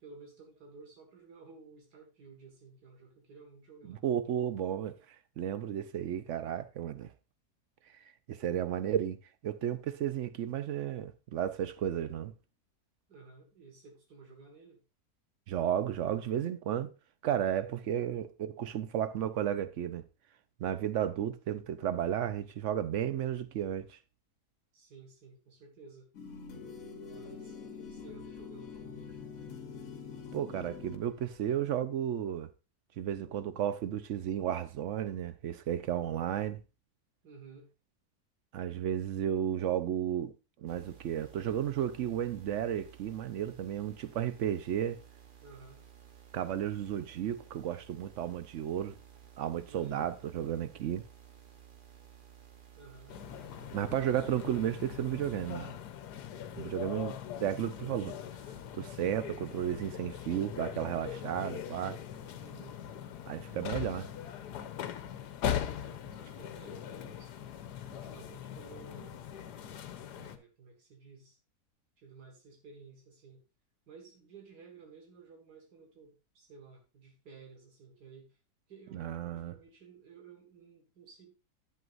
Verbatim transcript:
pelo menos no computador, só pra jogar o Starfield, assim, que é um jogo que eu queria muito jogar. Pô, bom, velho. Lembro desse aí, caraca, mano. Esse era maneirinho. Eu tenho um PCzinho aqui, mas é lá essas coisas não. Aham. E você costuma jogar nele? Jogo, jogo de vez em quando. Cara, é porque eu costumo falar com meu colega aqui, né? Na vida adulta, tendo que trabalhar, a gente joga bem menos do que antes. Sim, sim, com certeza. Mas o que que você anda jogando Pô, cara, aqui no meu P C eu jogo de vez em quando o Call of Dutyzinho, Warzone, né? Esse aí que é online. ultimamente? Uhum. Às vezes eu jogo mais o que? Eu tô jogando um jogo aqui, o Wendere aqui, maneiro também, é um tipo R P G, Aham. Cavaleiros do Zodíaco, que eu gosto muito, Alma de Ouro, Alma de Soldado, tô jogando aqui. Aham. Mas pra jogar tranquilo mesmo tem que ser no videogame, né? No videogame é aquilo que tu falou. Tu senta, controlezinho sem fio, dá aquela relaxada, pá. Aí fica melhor. Eu tenho, é, como é que se diz? Tido mais essa experiência, assim. Mas, via de regra mesmo, eu jogo mais quando eu tô, sei lá, de férias, assim, que aí... Porque eu, Ah, particularmente, eu, eu não consigo...